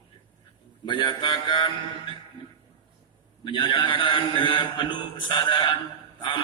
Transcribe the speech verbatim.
menyatakan menyatakan dengan penuh kesadaran